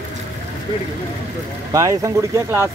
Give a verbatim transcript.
പായസം കുടിക്കുക, ക്ലാസ്